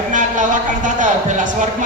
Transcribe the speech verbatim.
લાવવા કરતા હતા પેલા સ્વર્ગમાં